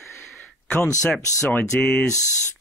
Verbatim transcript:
concepts, ideas,